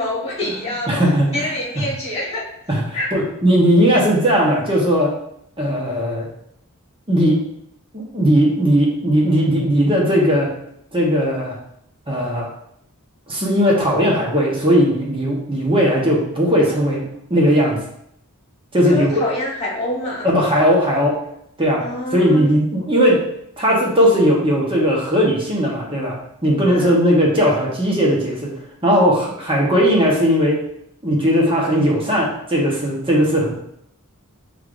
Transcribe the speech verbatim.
不一样，濒临灭绝。不，你你应该是这样的，就是说，呃，你你你你你你你的这个这个呃，是因为讨厌海龟，所以你你你未来就不会成为那个样子，就是你讨厌海鸥嘛？呃不，海鸥海鸥，对啊，所以你你因为它是都是有有这个合理性的嘛，对吧？你不能是那个教条机械的解释。然后海龟应该是因为你觉得它很友善，这个是这个是